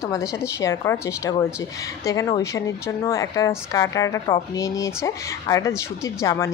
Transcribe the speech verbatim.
তোমাদের সাথে শেয়ার করার চেষ্টা করেছি। তো এখানে ঐশানীর জন্য একটা স্কার্ট আর একটা টপ নিয়ে নিয়েছে আর একটা সুতির জামা